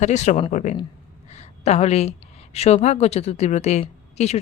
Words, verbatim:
কথাটি শ্রবণ করবেন। তাহলে সৌভাগ্য চতুর্থী ব্রতের কিছু